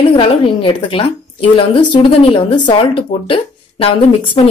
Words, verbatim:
வேணுங்கிற அளவு நீங்க எடுத்துக்கலாம். இதுல வந்து சுடுதண்ணில வந்து சால்ட் போட்டு நான் வந்து மிக்ஸ் பண்ணி